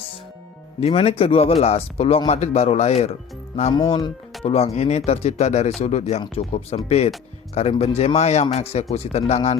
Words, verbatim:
Di menit kedua belas, peluang Madrid baru lahir. Namun, peluang ini tercipta dari sudut yang cukup sempit. Karim Benzema yang mengeksekusi tendangan